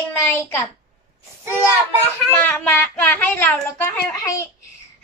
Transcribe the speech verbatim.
ในกับเสื้อมามามามาให้เราแล้วก็ให้ให้